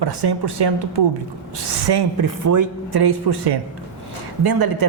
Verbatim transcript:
para cem por cento do público. Sempre foi três por cento. Dentro da literatura